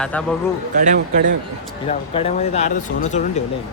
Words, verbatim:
आता बघू कडे कडे कड्यामध्ये तर अर्ध सोनं चढून ठेवलंय.